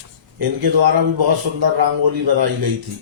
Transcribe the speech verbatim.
इनके द्वारा भी बहुत सुंदर रंगोली बनाई गई थी।